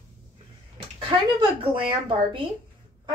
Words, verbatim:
kind of a glam Barbie.